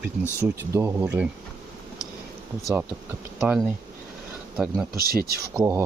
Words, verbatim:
піднесуть до гори. Козаток капітальний. Так, напишіть, в кого